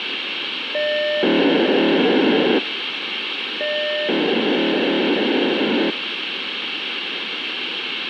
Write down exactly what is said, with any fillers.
(no speech)